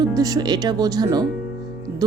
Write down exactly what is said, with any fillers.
উদ্দেশ্য এটা বোঝানো